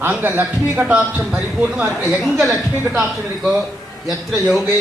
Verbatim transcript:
அங்கே லக்ஷ்மி கட்டாட்சம் பரிபூர்ணமாக இருக்கிற எங்கே லக்ஷ்மி கட்டாட்சம் இருக்கோ எத்திர யோகே